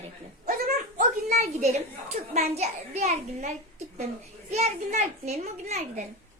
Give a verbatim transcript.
O zaman o günler gidelim. Çok bence diğer günler gitmeyelim. Diğer günler gitmeyelim, o günler gidelim.